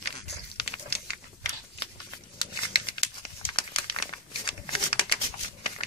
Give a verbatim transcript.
(no speech)